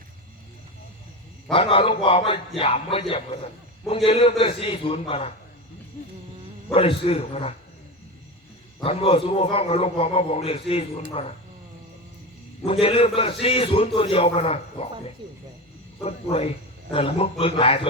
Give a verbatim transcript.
ฝันว่าหลวงพ่อมาหยามมาเยี่ยมมาสั่นมึงอย่าลืมด้วยสี่ศูนย์มานะไม่ได้ซื้อมานะฝันว่าสมมติฟังกับหลวงพ่อมาบอกเลขสี่ศูนย์มานะมึงอย่าลืมด้วยสี่ศูนย์ตัวเดียวมานะบอกเลยต้นป่วยแต่ละมึงปืนหลายตัว